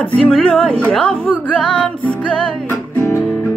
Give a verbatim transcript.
Землей афганской